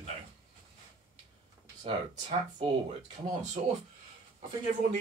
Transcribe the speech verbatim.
You know. So tap forward. Come on, sort of. I think everyone needs